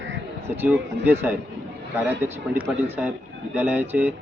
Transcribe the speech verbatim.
सचिव हंगे साहेब, कार्याध्यक्ष पंडित पाटील साहेब, विद्यालयाचे